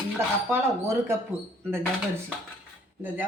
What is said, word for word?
இந்த கப்பால் ஒரு கப்பு இந்த ஜவ்வரிசி இந்த ஜவ்